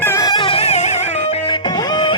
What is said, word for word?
(no speech)